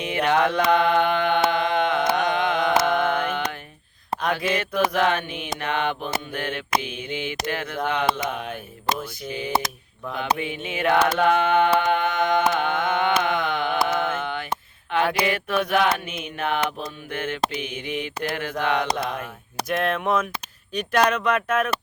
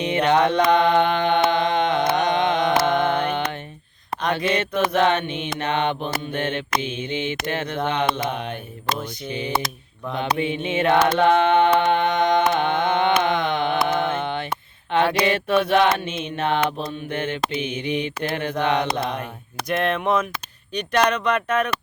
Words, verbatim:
নিরালায়। আগে তো জানি না বন্ধের পীড়িতের জ্বালায়, বসে ভাবি নিরালায়। আগে তো জানি না বন্ধের পীড়িতের জ্বালায়, যেমন ইটার বাটার